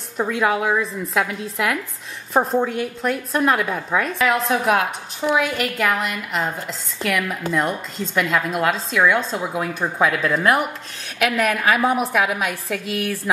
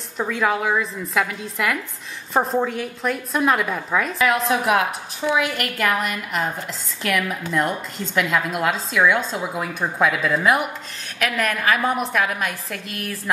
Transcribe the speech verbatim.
three dollars and seventy cents for forty-eight plates, so not a bad price. I also got Troy a gallon of skim milk. He's been having a lot of cereal, so we're going through quite a bit of milk. And then I'm almost out of my Siggi's